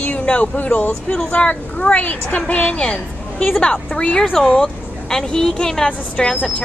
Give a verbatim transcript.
You know poodles. Poodles are great companions. He's about three years old, and he came in as a stray on September